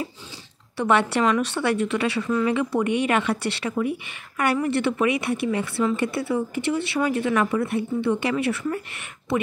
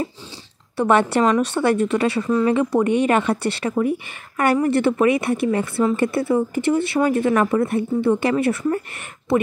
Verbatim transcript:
তো বাচ্চা মানুষ তো তাই জুতোটা সবসময় আমাকে পরিয়েই রাখার চেষ্টা করি, আর আমি জুতো পরেই থাকি ম্যাক্সিমাম ক্ষেত্রে। তো কিছু কিছু সময় জুতো না পরে থাকি, কিন্তু ওকে আমি সবসময় পরি।